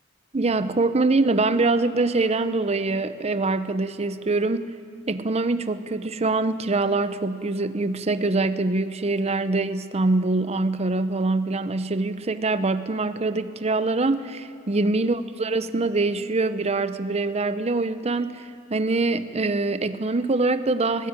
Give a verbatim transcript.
Ya korkma değil de ben birazcık da şeyden dolayı ev arkadaşı istiyorum. Ekonomi çok kötü şu an. Kiralar çok yüze- yüksek. Özellikle büyük şehirlerde İstanbul, Ankara falan filan aşırı yüksekler. Baktım Ankara'daki kiralara yirmi ile otuz arasında değişiyor. Bir artı bir evler bile. O yüzden hani e, ekonomik olarak da daha